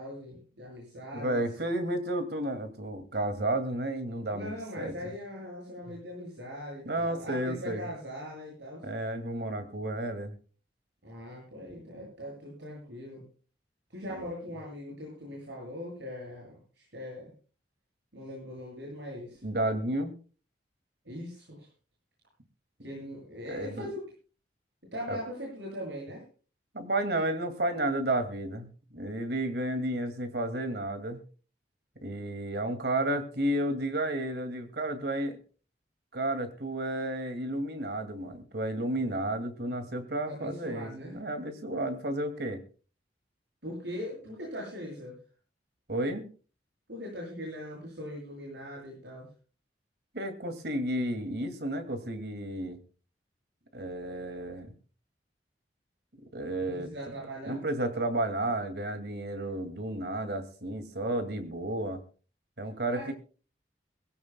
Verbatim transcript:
de amizade. É, infelizmente eu tô, na, eu tô casado, né? E não dá Não, muito mas certo. aí é relacionamento de amizade e Não, eu tal. sei, eu Aí vai sei. casar, né, e tal. É, aí vou morar com ela. Ah, pô, aí tá, tá tudo tranquilo. Tu já mora com um amigo teu que tu me falou, que é, acho que é, não lembro o nome dele, mas Galinho. isso, que ele, ele É, faz o quê? Ele trabalha na é, prefeitura também, né? rapaz, não, ele não faz nada da vida. Ele ganha dinheiro sem fazer nada. E é um cara que eu digo a ele, eu digo, cara, tu é, cara, tu é iluminado, mano. Tu é iluminado, tu nasceu pra fazer Abençoado, isso. né? É abençoado, fazer o quê? Por quê? Por que tu acha isso? Oi? Por que tu acha que ele é uma pessoa iluminada e tal? Quer conseguir isso, né? Conseguir. é, Não é, precisa não trabalhar? precisar trabalhar, ganhar dinheiro do nada assim, só de boa. É um cara É, que